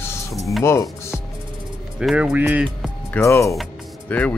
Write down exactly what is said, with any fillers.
smokes. There we go. There we